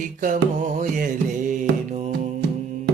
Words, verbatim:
ఇక మోయలేను.